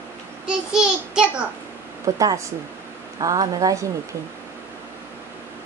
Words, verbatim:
这是这个。不大是。好，没关系，你拼。